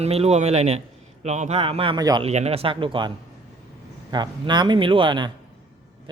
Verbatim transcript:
ไม่รั่วไม่อะไรเนี่ยลองเอาผ้าอาม่ามาหยอดเหรียญแล้วก็ซักดูก่อนครับน้ำไม่มีรั่วนะ